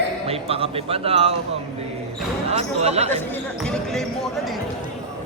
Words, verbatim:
May pakape pa daw, pambili. At wala. Kasi kiniklaim mo agad eh.